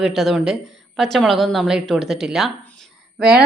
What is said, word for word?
ഇട്ടതുകൊണ്ട് പച്ചമുളകൊന്നും നമ്മൾ ഇട്ട് കൊടുത്തിട്ടില്ല. വേണം